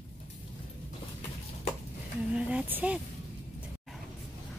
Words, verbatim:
So that's it.